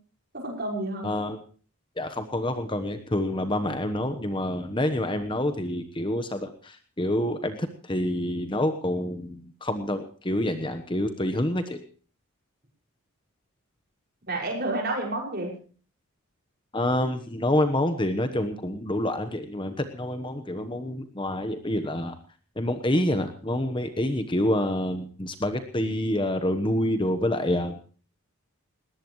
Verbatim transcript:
Có phân công gì không? Ờ, dạ không không có phân công nhé, thường là ba mẹ em nấu, nhưng mà nếu như mà em nấu thì kiểu sao ta, kiểu em thích thì nấu, còn không thôi kiểu dạng dạng kiểu tùy hứng á chị. Mà em thường hay nấu những món gì? Ờ, nấu mấy món thì nói chung cũng đủ loại lắm chị, nhưng mà em thích nấu mấy món kiểu mấy món ngoài vậy, ví dụ là mấy món Ý vậy nè, món mấy Ý như kiểu ờ, spaghetti, ờ, rồi nuôi đồ, với lại ờ,